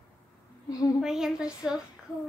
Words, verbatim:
My hands are so cold.